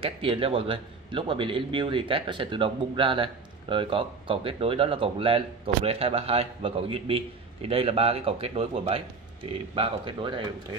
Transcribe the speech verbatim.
cắt tiền nha mọi người. Lúc mà mình inbuild thì cát nó sẽ tự động bung ra này. Rồi có cổng kết nối đó là cổng LAN, cổng RAID hai ba hai và cổng u ét bê. Thì đây là ba cái cổng kết nối của máy. Thì ba cổng kết nối này cũng thế.